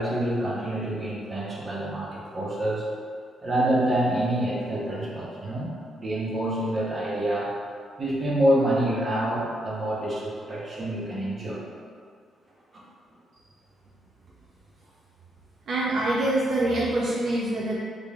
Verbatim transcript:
We will continue to be influenced by the market forces rather than any ethical principles, you know, reinforcing that idea which may more money you have, the more digital protection you can enjoy. And I guess the real question is whether